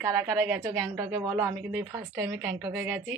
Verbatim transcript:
কারা কারা গেছো গ্যাংটকে বলো। আমি কিন্তু এই ফার্স্ট টাইমে গ্যাংটকে গেছি।